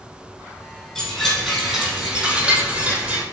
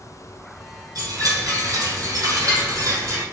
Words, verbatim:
(no speech)